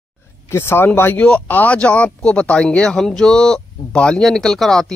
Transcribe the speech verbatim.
किसान भाइयों, आज आपको बताएंगे हम जो बालियां निकल कर आती